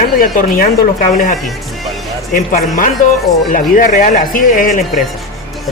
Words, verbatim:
y atornillando los cables aquí. Empalmando o la vida real, así es en la empresa.